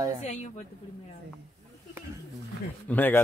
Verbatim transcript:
Você aí eu vou do primeiro. Mega